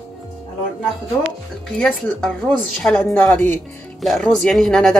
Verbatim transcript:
الوغ ناخذوا قياس الرز. شحال عندنا غادي الرز؟ يعني هنا انا